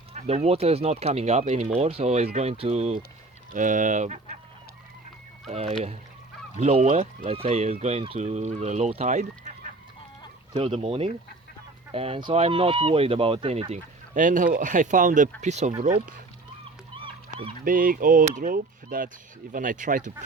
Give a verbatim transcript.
the water is not coming up anymore, so it's going to uh, uh, lower, let's say it's going to the low tide till the morning, and so I'm not worried about anything. And I found a piece of rope, a big old rope that even I try to